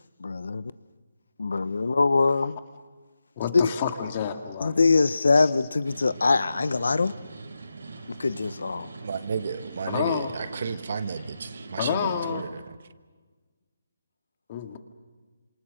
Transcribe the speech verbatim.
Brother, brother, no one. What the fuck was that? The thing is sad, but it took me to. I, I ain't gonna lie though. You could just um. My nigga, my Hello? nigga, I couldn't find that bitch. My shit got retarded.